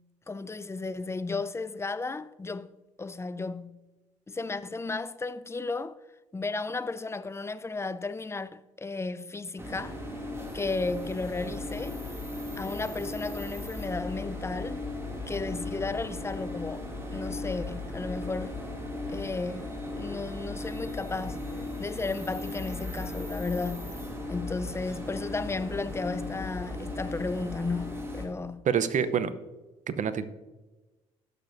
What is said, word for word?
como tú dices, desde yo sesgada, yo, o sea, yo se me hace más tranquilo ver a una persona con una enfermedad terminal eh, física que, que lo realice, a una persona con una enfermedad mental que decida realizarlo como, no sé, a lo mejor eh, no, no soy muy capaz de ser empática en ese caso, la verdad. Entonces, por eso también planteaba esta, esta pregunta, ¿no? Pero Pero es que, bueno, qué pena a ti.